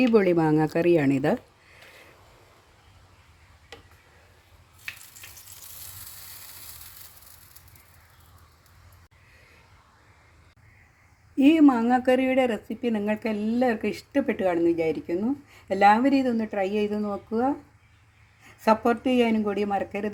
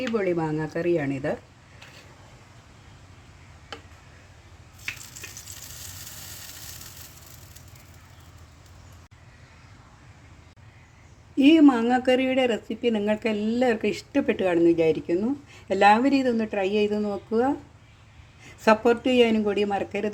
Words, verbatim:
അടിപൊളി മാങ്ങാക്കറിയാണിത്. ഈ മാങ്ങാക്കറിയുടെ റെസിപ്പി നിങ്ങൾക്ക് എല്ലാവർക്കും ഇഷ്ടപ്പെട്ട് കാണുമെന്ന് വിചാരിക്കുന്നു. എല്ലാവരും ഇതൊന്ന് ട്രൈ ചെയ്ത് നോക്കുക. സപ്പോർട്ട് ചെയ്യാനും കൂടി മറക്കരുത്.